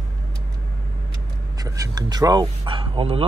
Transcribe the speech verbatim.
Traction control on and off.